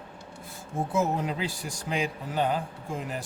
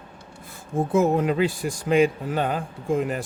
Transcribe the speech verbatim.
We'll go on the recess made on now. We'll go in there.